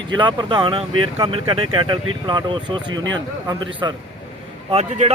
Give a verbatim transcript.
ਜ਼ਿਲ੍ਹਾ ਪ੍ਰਧਾਨ Verka milk and cattle feed plant sauce union Amritsar. ਅੱਜ ਜਿਹੜਾ